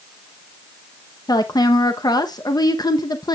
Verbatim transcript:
Shall I clamber across, or will you come to the plank?